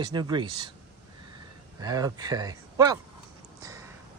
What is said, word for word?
There's no grease. Okay, well,